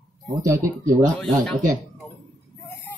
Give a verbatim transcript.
Không chơi cái chiều đó. Rồi ok.